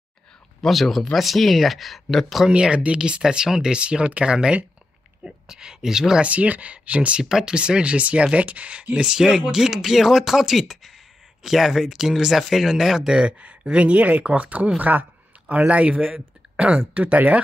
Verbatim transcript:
Bonjour, voici notre première dégustation des sirops de caramel. Et je vous rassure, je ne suis pas tout seul, je suis avec Geek Monsieur Pierrot Geek Pierrot trente-huit, qui, avait, qui nous a fait l'honneur de venir et qu'on retrouvera en live tout à l'heure.